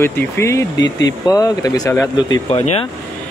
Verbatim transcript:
T V di tipe, kita bisa lihat dulu tipenya.